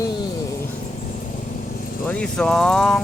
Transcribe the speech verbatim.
ตัวที่สอง